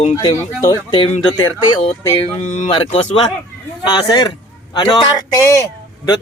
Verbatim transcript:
Kung team, to, team Duterte o team Marcos ba? Ah, sir. Ano? Duterte.